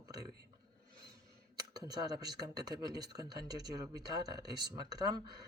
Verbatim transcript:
თუმცა არაფერს გამკეთებელი ის თქვენთან ჯერჯერობით არ არის, მაგრამ